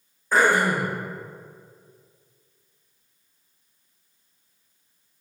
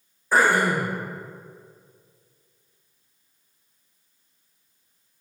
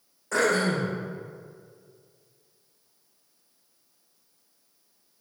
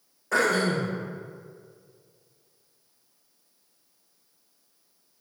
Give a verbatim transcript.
(no speech)